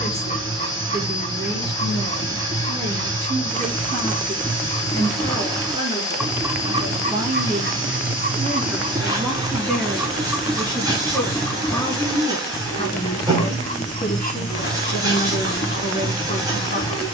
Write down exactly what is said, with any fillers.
to be raised warm, playing two great classes, until suddenly, by a binding slither a rocky barrier, which at first caused Felix to have an idea for the shipwreck of another already close at hand.